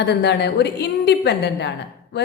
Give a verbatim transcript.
അതെന്താണ്? ഒരു ഇൻഡിപെൻഡന്റ് ആണ്.